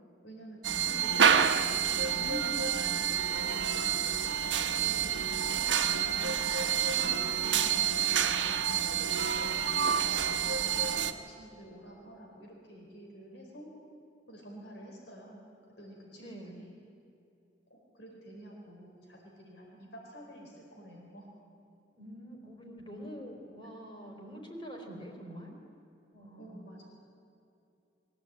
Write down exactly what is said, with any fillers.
왜냐면 친구들이 뭐라고 하라고 이렇게 얘기를 해서 저도 전달을 했어요. 그랬더니 그 네. 친구들이 어 그래도 되냐고 자기들이 한 이 박 삼 일 있을 거래요. 음. 어 근데 너무 와 너무 친절하신데 정말. 어 와. 맞아요.